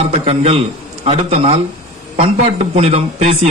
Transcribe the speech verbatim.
கண்கள் அடுத்த நாள் பண்பாட்டு புனிதம் பேசிய